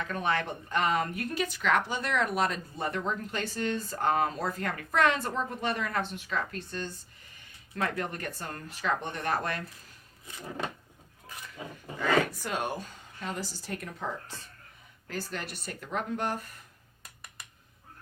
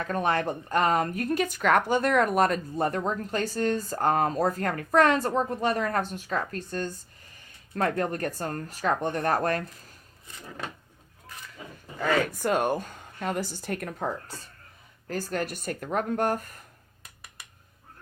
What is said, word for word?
not gonna lie, but um, you can get scrap leather at a lot of leather working places, um, or if you have any friends that work with leather and have some scrap pieces, you might be able to get some scrap leather that way. Alright, so now this is taken apart. Basically, I just take the rub and buff,